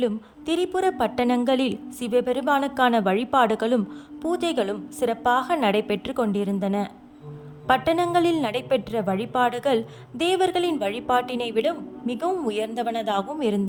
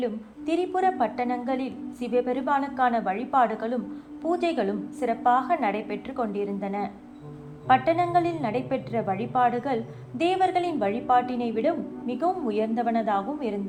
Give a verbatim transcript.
திரிபுர பட்டணங்களில் சிவபெருமானுக்கான வழிபாடுகளும் பூஜைகளும் சிறப்பாக நடைபெற்று கொண்டிருந்தன. பட்டணங்களில் நடைபெற்ற வழிபாடுகள் தேவர்களின் வழிபாட்டினை விட மிகவும் உயர்ந்தவனதாகவும் இருந்தன.